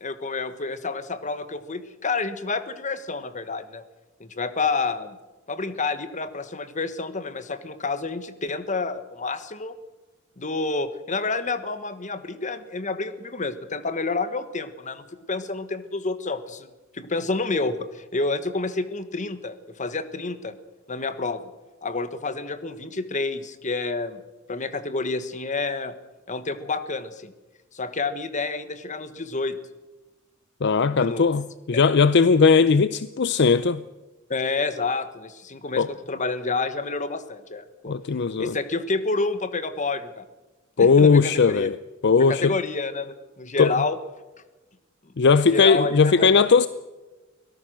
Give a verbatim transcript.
Eu, eu fui, essa, essa prova que eu fui... Cara, a gente vai por diversão, na verdade, né? A gente vai pra, pra brincar ali, pra, pra ser uma diversão também. Mas só que, no caso, a gente tenta o máximo do... E, na verdade, minha, uma, minha briga é minha briga comigo mesmo. Pra tentar melhorar meu tempo, né? Não fico pensando no tempo dos outros, não. Fico pensando no meu. Eu, antes eu comecei com trinta. Eu fazia trinta na minha prova. Agora eu tô fazendo já com vinte e três, que é... Pra minha categoria, assim, é, é um tempo bacana, assim. Só que a minha ideia ainda é chegar nos dezoito. Ah, cara, tô, já, já teve um ganho aí de vinte e cinco por cento. É, exato. Nesses cinco meses Pô. que eu tô trabalhando já, já melhorou bastante. É. Otimizou. Esse aqui eu fiquei por um pra pegar pódio, cara. Poxa, velho. Poxa. Categoria, né? No geral. Já fica, geral, aí, já fica aí na tos...